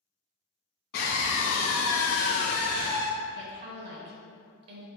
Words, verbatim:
Get how, like and